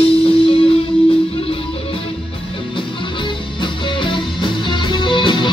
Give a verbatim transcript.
(no speech)